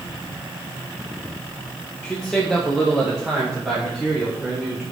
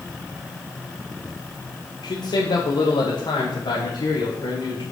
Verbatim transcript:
She'd saved up a little at a time to buy material for a new